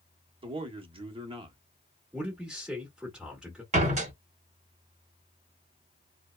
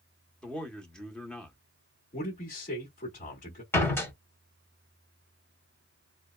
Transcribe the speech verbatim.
The Warriors drew their knot. Would it be safe for Tom to go?